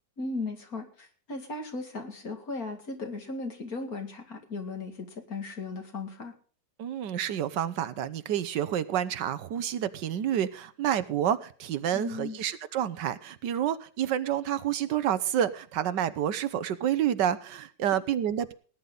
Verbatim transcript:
嗯，没错儿。那家属想学会啊，基本生命体征观察，有没有哪些简单实用的方法？嗯，是有方法的。你可以学会观察呼吸的频率、脉搏、体温和意嗯，识的状态。比如，一分钟他呼吸多少次，他的脉搏是否是规律的，呃，病人的